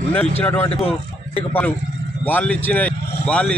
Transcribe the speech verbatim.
ఉన్న ఇచ్చినటువంటి పాలు వాళ్ళు ఇచ్చిన వాళ్ళు